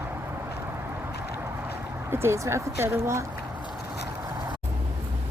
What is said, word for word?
이제 이제 앞에 따라와.